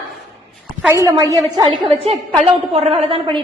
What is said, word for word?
கையில மைய வச்சு அழிக்க வச்சு கள்ள விட்டு போடுற வேலை தானே பண்ணி